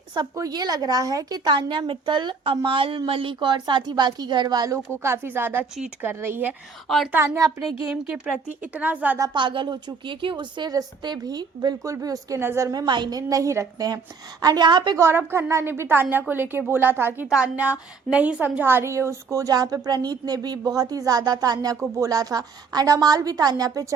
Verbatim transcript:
सबको ये लग रहा है कि तान्या मित्तल अमाल मलिक और साथ ही बाकी घर वालों को काफ़ी ज़्यादा चीट कर रही है और तान्या अपने गेम के प्रति इतना ज़्यादा पागल हो चुकी है कि उससे रिश्ते भी बिल्कुल भी उसके नज़र में मायने नहीं रखते हैं। एंड यहाँ पे गौरव खन्ना ने भी तान्या को लेके बोला था कि तान्या नहीं समझा रही है उसको, जहाँ पे प्रणीत ने भी बहुत ही ज़्यादा तान्या को बोला था एंड अमाल भी तान्या पे